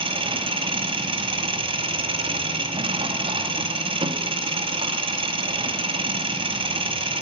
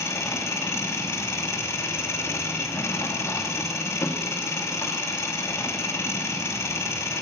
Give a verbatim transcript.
(no speech)